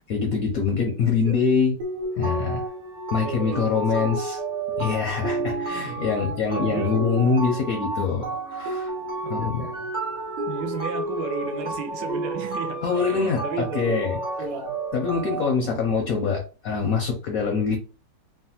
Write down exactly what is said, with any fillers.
kayak gitu-gitu, mungkin Green Day, nah, My Chemical Romance, ya, yeah. yang yang yang umum-umum biasanya kayak gitu. Jujur sebenarnya aku baru dengar sih sebenarnya. Oh baru dengar, oke. Okay. Tapi mungkin kalau misalkan mau coba uh, masuk ke dalam